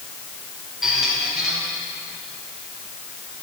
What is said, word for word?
(no speech)